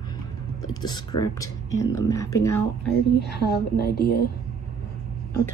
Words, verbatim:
like the script and the mapping out, I already have an idea